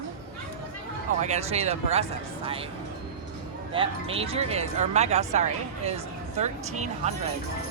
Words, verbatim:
Oh, I gotta show you the progressive side. That major is, or mega, sorry, is thirteen hundred.